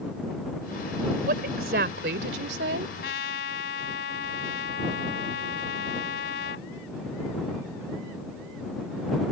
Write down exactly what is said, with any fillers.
What exactly did you say?